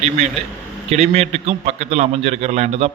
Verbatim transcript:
கிளிமேடு கிளிமேட்டுக்கும் பக்கத்தில் அமைஞ்சிருக்கிற லேண்டு தான்